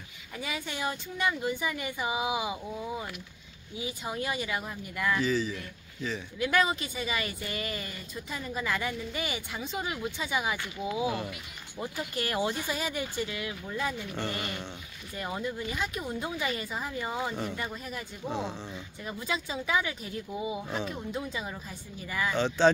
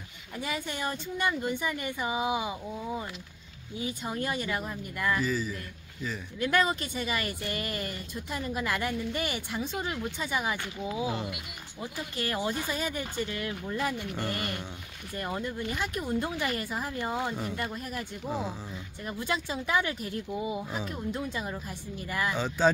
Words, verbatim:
안녕하세요. 충남 논산에서 온 이정희연이라고 합니다. 예, 예. 네. 예. 맨발 걷기 제가 이제 좋다는 건 알았는데 장소를 못 찾아가지고 어. 어떻게 어디서 해야 될지를 몰랐는데 어. 이제 어느 분이 학교 운동장에서 하면 된다고 해가지고 어. 제가 무작정 딸을 데리고 학교 어. 운동장으로 갔습니다. 어, 딸